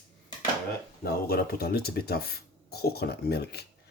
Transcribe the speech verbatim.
All right, now we're gonna put a little bit of coconut milk